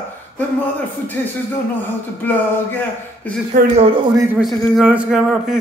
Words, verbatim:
The mother food tasters don't know how to blog. Yeah, this is Purdy. Only to Mister on Instagram.